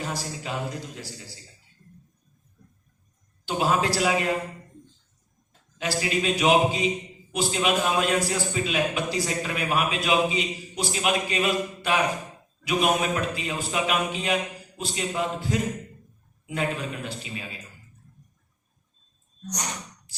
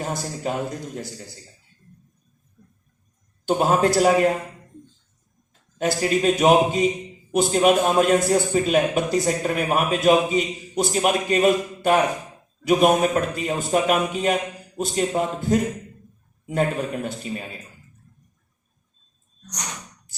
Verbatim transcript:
यहां से निकाल दे तो जैसे तैसे करके। तो वहां पे चला गया, एसटीडी पे जॉब की, उसके बाद इमरजेंसी हॉस्पिटल है बत्तीस सेक्टर में, वहां पे जॉब की, उसके बाद केबल तार जो गांव में पड़ती है उसका काम किया, उसके बाद फिर नेटवर्क इंडस्ट्री में आ गया।